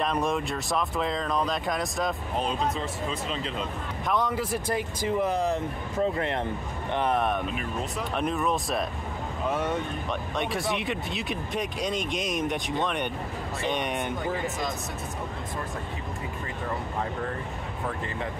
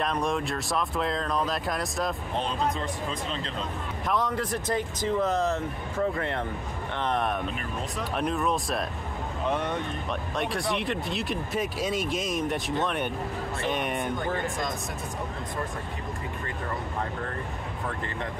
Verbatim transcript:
download your software and all that kind of stuff? All open source, hosted on GitHub. How long does it take to um, program um, a new rule set? A new rule set. Uh, like, because you could you could pick any game that you wanted, like, and like it's, uh, since it's open source, like people can create their own library for a game that they